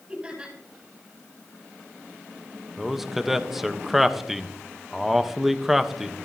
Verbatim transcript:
Those cadets are crafty, awfully crafty.